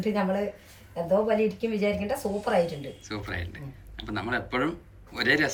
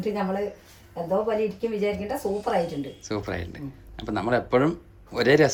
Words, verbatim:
എന്നിട്ട് നമ്മള് എന്തോ പോലെ ഇരിക്കും വിചാരിക്കേണ്ട സൂപ്പർ ആയിട്ടുണ്ട് സൂപ്പർ ആയിട്ടുണ്ട്. അപ്പൊ നമ്മൾ എപ്പോഴും ഒരേ